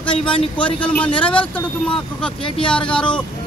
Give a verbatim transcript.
ఇవన్నీ కోరికలు మా నెరవేర్చడం మా కేటీఆర్ గారు